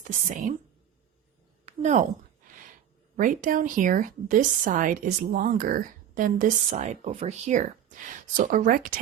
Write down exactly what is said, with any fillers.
the same? No. Right down here, this side is longer than this side over here. So a rectangle